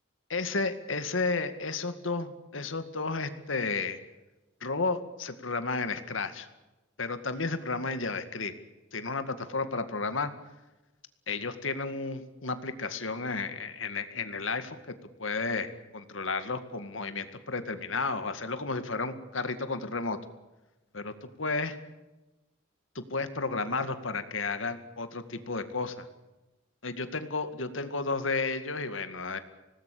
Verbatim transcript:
Ese, ese, esos dos, esos dos este, robots se programan en Scratch, pero también se programan en JavaScript. Tienen una plataforma para programar. Ellos tienen un- una aplicación en, en- en el iPhone que tú puedes controlarlos con movimientos predeterminados, hacerlo como si fuera un carrito control remoto. Pero tú puedes, tú puedes programarlos para que hagan otro tipo de cosas. Eh, Yo tengo, yo tengo dos de ellos y bueno,